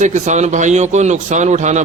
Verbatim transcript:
किसान भाइयों को नुकसान उठाना